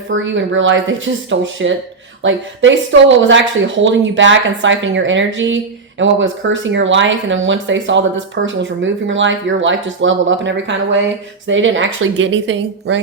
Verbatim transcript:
for you and realize they just stole shit. Like, they stole what was actually holding you back and siphoning your energy and what was cursing your life. And then once they saw that this person was removed from your life, your life just leveled up in every kind of way. So they didn't actually get anything, right?